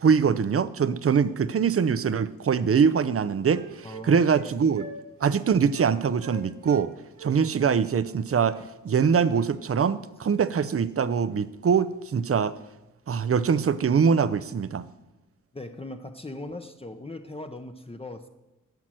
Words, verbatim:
보이거든요. 저, 저는 그 테니스 뉴스를 거의 매일 확인하는데 그래가지고 아직도 늦지 않다고 저는 믿고 정윤 씨가 이제 진짜 옛날 모습처럼 컴백할 수 있다고 믿고 진짜 아, 열정스럽게 응원하고 있습니다. 네, 그러면 같이 응원하시죠. 오늘 대화 너무 즐거웠어요.